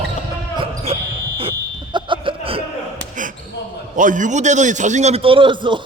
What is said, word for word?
아 유부대더니 자신감이 떨어졌어.